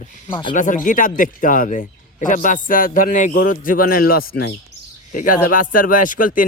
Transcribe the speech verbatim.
বাচ্চার গিটআপ দেখতে হবে। এসব বাচ্চা ধরেন এই গরুর জীবনে লস নাই, ঠিক আছে। বাচ্চার বয়স কল তিন